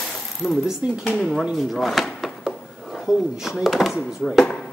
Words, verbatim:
Remember, this thing came in running and dry. Holy shnikes, it was right.